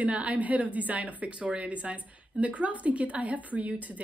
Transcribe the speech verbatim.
I'm head of design of Victoria Designs, and the crafting kit I have for you today